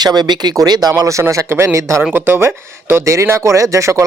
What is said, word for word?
হিসাবে বিক্রি করি দাম আলোচনা সাপেক্ষে নির্ধারণ করতে হবে। তো দেরি না করে যে সকল